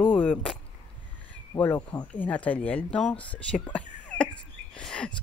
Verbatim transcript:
Euh, voilà, et Nathalie, elle danse, je sais pas.